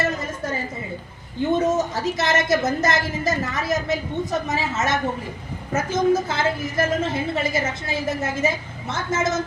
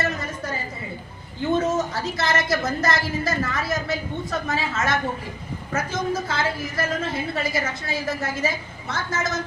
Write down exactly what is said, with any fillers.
ನೆಲೆಸ್ತಾರೆ ಅಂತ ಹೇಳಿ. ಇವರು ಅಧಿಕಾರಕ್ಕೆ ಬಂದಾಗಿನಿಂದ ನಾರಿಯರ ಮೇಲೆ ಕೂರ್ಸೋದ್ ಮನೆ ಹಾಳಾಗಿ ಹೋಗ್ಲಿ, ಪ್ರತಿಯೊಂದು ಕಾರ್ಯ ಇದರಲ್ಲೂ ಹೆಣ್ಣುಗಳಿಗೆ ರಕ್ಷಣೆ ಇಲ್ದಂಗಾಗಿದೆ. ಮಾತನಾಡುವಂತ